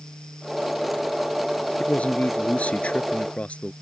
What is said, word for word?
It was indeed Lucy tripping across the